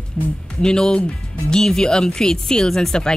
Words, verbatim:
you know, give you um create sales and stuff like